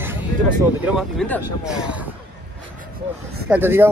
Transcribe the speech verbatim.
Che ti passato? Ti tiriamo un attimo in siamo... Aspetta, tiriamo